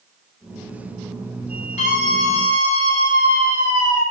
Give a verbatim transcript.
(no speech)